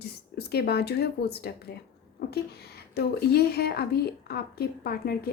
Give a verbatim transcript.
जिस उसके बाद जो है वो स्टेप लें। ओके, तो ये है अभी आपके पार्टनर के